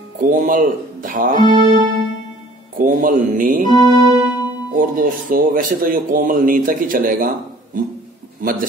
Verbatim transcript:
कोमल धा, कोमल नी, और दोस्तों वैसे तो ये कोमल नी तक ही चलेगा मध्य